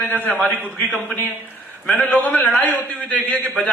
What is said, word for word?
जैसे हमारी खुद की कंपनी है, मैंने लोगों में लड़ाई होती हुई देखी है कि बजाज